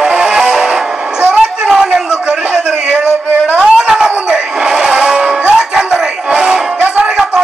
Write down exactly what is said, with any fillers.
ಜಗತ್ತಿನವನೆಂದು ಕರೆದರೆ ಹೇಳಬೇಡ ನನ್ನ ಮುಂದೆ, ಯಾಕೆಂದರೆ